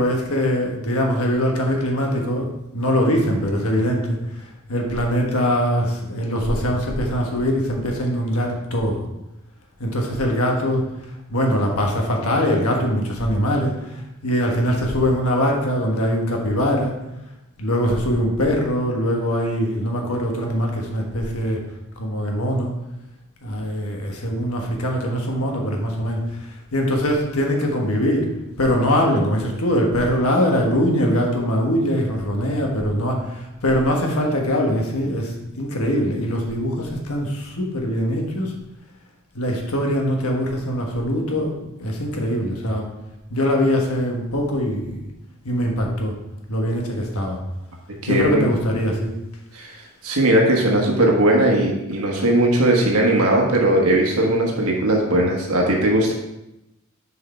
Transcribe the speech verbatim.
Es que, digamos, debido al cambio climático, no lo dicen, pero es evidente, el planeta, en los océanos se empiezan a subir y se empieza a inundar todo. Entonces el gato, bueno, la pasa fatal, el gato y muchos animales, y al final se sube en una barca donde hay un capibara, luego se sube un perro, luego hay, no me acuerdo, otro animal que es una especie como de mono, eh, es un africano que no es un mono, pero es más o menos. Y entonces tienen que convivir, pero no hablan, como dices tú, el perro ladra, gruñe, el gato maulla y ronronea, pero no, pero no hace falta que hablen, es, es increíble. Y los dibujos están súper bien hechos, la historia no te aburres en absoluto, es increíble. O sea, yo la vi hace un poco y, y me impactó lo bien hecha que estaba. Yo creo que te gustaría, sí. Sí, mira que suena súper buena y, y no soy mucho de cine animado, pero he visto algunas películas buenas. ¿A ti te gusta?